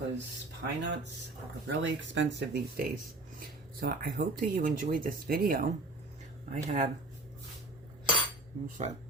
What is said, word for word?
Because pine nuts are really expensive these days. So I hope that you enjoyed this video. I have, let me show you.